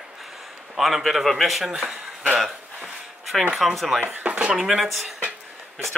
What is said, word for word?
On a bit of a mission. The train comes in like twenty minutes.